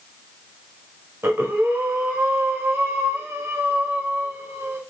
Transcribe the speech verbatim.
(no speech)